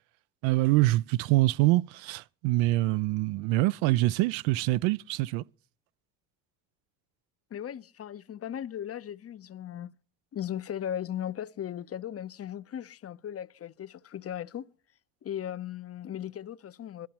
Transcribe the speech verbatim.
À Valo, je joue plus trop en ce moment. Mais, euh, mais ouais, faudrait que j'essaye, parce que je savais pas du tout ça, tu vois. Mais ouais, ils, enfin, ils font pas mal de. Là, j'ai vu, ils ont, ils ont fait, le- ils ont mis en place les, les cadeaux. Même si je joue plus, je suis un peu l'actualité sur Twitter et tout. Et euh, mais les cadeaux, de toute façon.